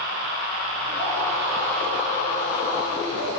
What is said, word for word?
(no speech)